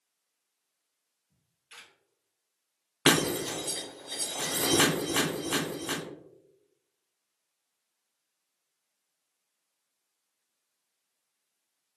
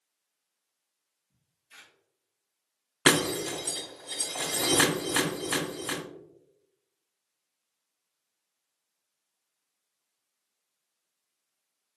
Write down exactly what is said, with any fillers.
(no speech)